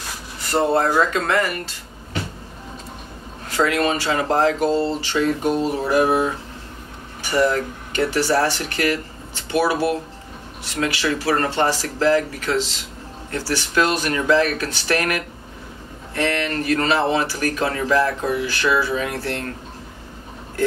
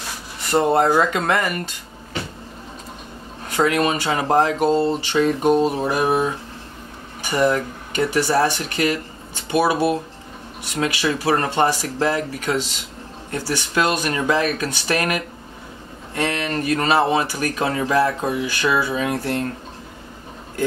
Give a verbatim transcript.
So I recommend for anyone trying to buy gold, trade gold, or whatever, to get this acid kit. It's portable. Just make sure you put it in a plastic bag, because if this spills in your bag, it can stain it, and you do not want it to leak on your back or your shirt or anything.